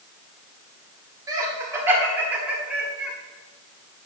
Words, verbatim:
(no speech)